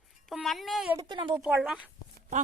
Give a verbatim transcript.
இப்போ மண்ணே எடுத்து நம்ம போடலாம்.